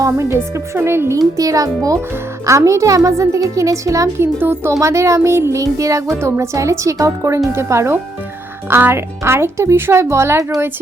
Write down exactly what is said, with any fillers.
আমি ডেসক্রিপশনে লিঙ্ক দিয়ে রাখবো। আমি এটা অ্যামাজন থেকে কিনেছিলাম, কিন্তু তোমাদের আমি লিঙ্ক দিয়ে রাখবো, তোমরা চাইলে চেক আউট করে নিতে পারো। আর আরেকটা বিষয় বলার রয়েছে,